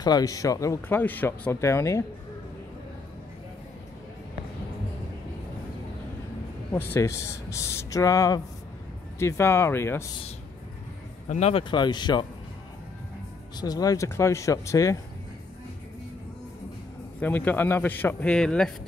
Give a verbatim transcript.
clothes shop. They're all clothes shops are down here. What's this? Stradivarius. Another clothes shop. So there's loads of clothes shops here. Then we got another shop here left.